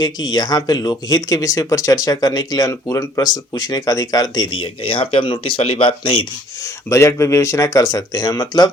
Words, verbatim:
कि यहाँ पे लोकहित के विषय पर चर्चा करने के लिए अनुपूरक प्रश्न पूछने का अधिकार दे दिया गया। यहाँ पे अब नोटिस वाली बात नहीं थी, बजट में विवेचना कर सकते हैं। मतलब